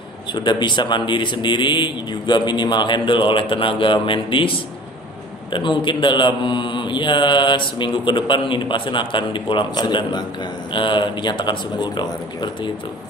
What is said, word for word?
sudah bisa mandiri sendiri, juga minimal handle oleh tenaga medis, dan mungkin dalam ya seminggu ke depan ini pasien akan dipulangkan dan uh, dinyatakan sembuh, dok. Seperti itu.